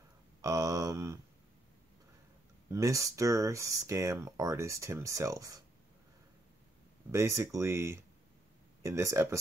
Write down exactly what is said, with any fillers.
Um, Mister Scam Artist himself. Basically, in this episode,